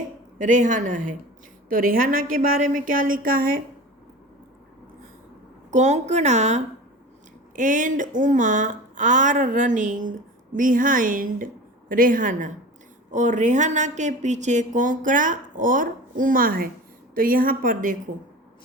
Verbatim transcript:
रेहाना है। तो रेहाना के बारे में क्या लिखा है? Konkona and Uma are running behind Rehana. और रेहाना के पीछे कोंकणा और उमा है। तो यहाँ पर देखो